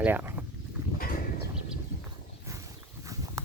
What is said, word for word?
แล้ว